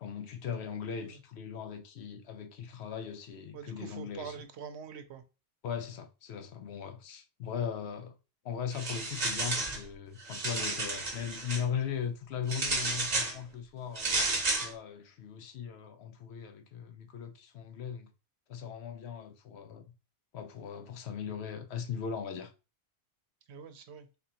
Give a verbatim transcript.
Quand mon tuteur est anglais et puis Mmh. tous les gens avec qui avec qui il travaille, heu, c'est Ouais, que du coup, des faut anglais aussi. parler couramment anglais, quoi. Ouais, c'est ça, c'est ça. Bon, heu, en vrai, heu, en vrai, ça, pour le coup, c'est bien parce que, enfin, tu vois, d'être, heu, même immergé, heu, toute la journée, et même quand je rentre le soir, heu, tu vois, heu, je suis aussi, heu, entouré avec, heu, mes colocs qui sont anglais, donc ça, c'est vraiment bien, heu, pour, heu, bah, pour, heu, pour s'améliorer, heu, à ce niveau-là, on va dire. Et ouais, c'est vrai.